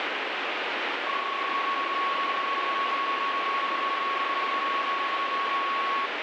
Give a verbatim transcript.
(no speech)